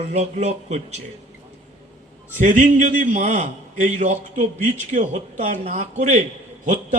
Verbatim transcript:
Lock lock করছে। সেদিন যদি মা এই রক্ত বীজকে হত্যা না করে হত্যা